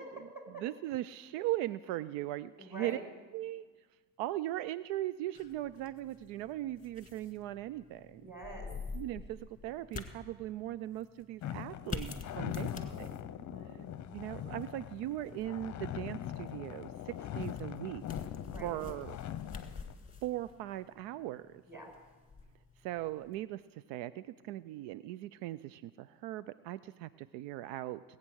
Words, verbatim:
This is a shoo-in for you. Are you kidding Right. me? All your injuries, you should know exactly what to do. Nobody needs to even train you on anything. Yes. You've been in physical therapy probably more than most of these athletes from namesake. You know, I was like, you were in the dance studio six days a week Right. for four or five hours. Yeah. So, needless to say, I think it's going to be an easy transition for her, but I just have to figure out